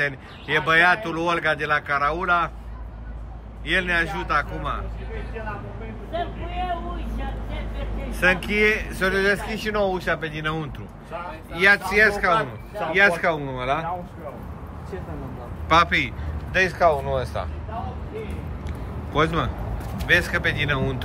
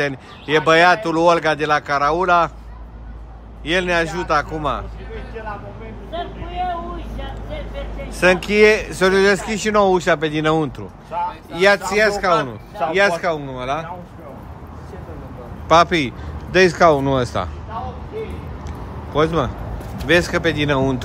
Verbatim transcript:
E băiatul Olga de la Caraura. El ne ajută acum. Să încheie, să deschid și nouă ușa pe dinăuntru. Ia-ți, ia scaunul. Ia scaunul ăla. Papi, dă-i scaunul ăsta. Poți, mă? Vezi că pe dinăuntru